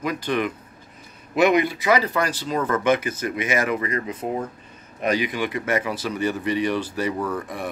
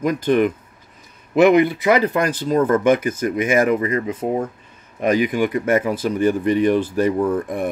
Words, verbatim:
went to, well, we tried to find some more of our buckets that we had over here before. Uh, you can look it back on some of the other videos. They were uh,